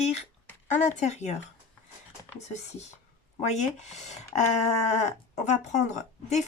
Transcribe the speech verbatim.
à l'intérieur, ceci. Vous voyez, euh, on va prendre des